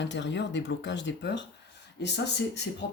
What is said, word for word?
intérieur, des blocages, des peurs. Et ça, c'est propre